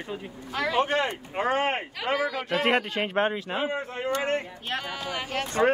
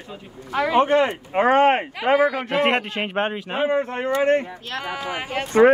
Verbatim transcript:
Okay, all right. Trevor, come. Does he have to change batteries now? Trevor, are you ready? Yeah. Yep. Three.